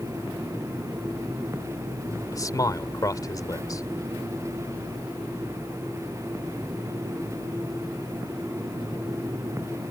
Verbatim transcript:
A smile crossed his lips.